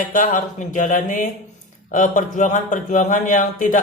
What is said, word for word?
mereka harus menjalani perjuangan-perjuangan uh, yang tidak